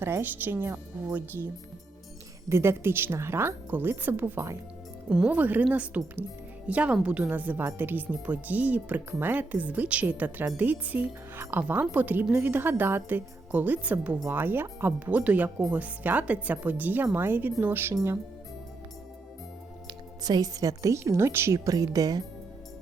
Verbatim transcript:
хрещення у воді. Дидактична гра «Коли це буває». Умови гри наступні. Я вам буду називати різні події, прикмети, звичаї та традиції, а вам потрібно відгадати, коли це буває або до якого свята ця подія має відношення. Цей святий вночі прийде,